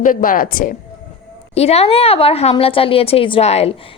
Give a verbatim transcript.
উদ্বেগ বাড়াচ্ছে। ইরানে আবার হামলা চালিয়েছে ইসরায়েল।